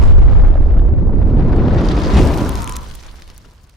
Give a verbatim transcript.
(no speech)